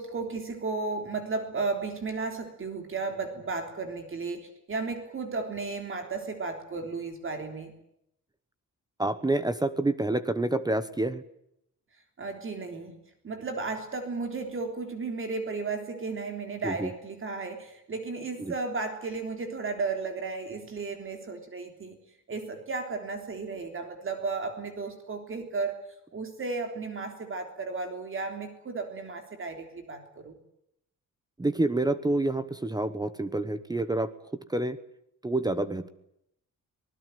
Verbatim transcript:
को किसी को मतलब अ, बीच में ला सकती हूँ क्या बत बात करने के लिए या मैं खुद अपने माता से बात कर लूँ इस बारे में? आपने ऐसा कभी पहले करने का प्रयास किया है? अ, जी नहीं। मतलब आज तक मुझे जो कुछ भी मेरे परिवार से कहना है मैंने हुँ, हुँ। डायरेक्टली कहा है। लेकिन इस जी। अ, बात के लिए मुझे थोड़ा डर लग रहा है इसलिए मैं सोच रही थी, ऐसा क्या करना सही रहेगा? मतलब अ, अपने दोस्त को कहकर उससे अपनी माँ से बात करवा लूँ या मैं खुद अपने माँ से डायरेक्टली बात करूँ? देखिए, मेरा तो यहाँ पे सुझाव बहुत सिंपल है कि अगर आप खुद करें, तो वो ज़्यादा बेहतर